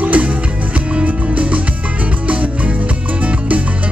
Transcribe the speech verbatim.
(no speech)